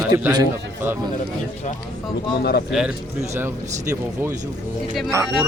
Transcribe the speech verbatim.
Type present. R plus, hè. Cité voor voor je zo.